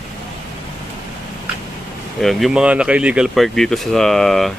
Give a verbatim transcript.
Ayan, yung mga naka-illegal park dito sa